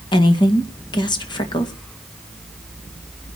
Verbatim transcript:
Anything? Gasped Freckles.